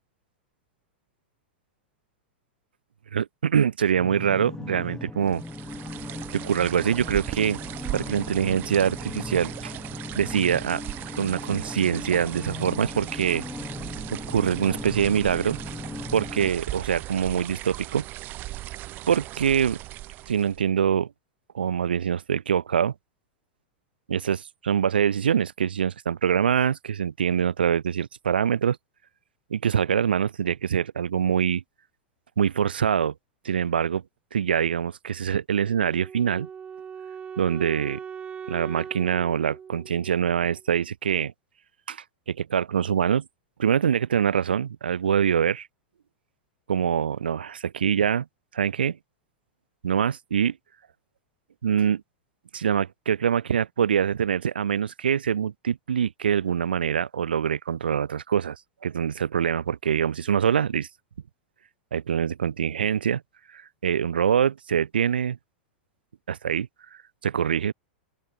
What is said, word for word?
Pero sería muy raro realmente como que ocurra algo así. Yo creo que para que la inteligencia artificial decida ah, con una conciencia de esa forma es porque ocurre alguna especie de milagro, porque, o sea, como muy distópico, porque si no entiendo, o más bien si no estoy equivocado, estas son base de decisiones, que decisiones que están programadas, que se entienden a través de ciertos parámetros y que salga de las manos tendría que ser algo muy, muy forzado. Sin embargo, si ya digamos que ese es el escenario final, donde la máquina o la conciencia nueva esta dice que, que hay que acabar con los humanos, primero tendría que tener una razón, algo debió haber, como, no, hasta aquí ya, ¿saben qué? No más, y mm, si la, ma- creo que la máquina podría detenerse a menos que se multiplique de alguna manera o logre controlar otras cosas, que es donde está el problema, porque digamos, si es una sola, listo, hay planes de contingencia, eh, un robot se detiene, hasta ahí, se corrige,